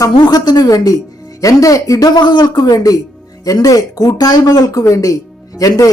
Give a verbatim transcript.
സമൂഹത്തിന് വേണ്ടി, എൻ്റെ ഇടവകകൾക്ക് വേണ്ടി, എൻ്റെ കൂട്ടായ്മകൾക്ക് വേണ്ടി, എൻ്റെ